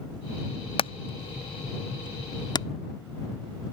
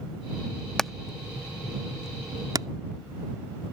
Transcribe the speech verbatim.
(no speech)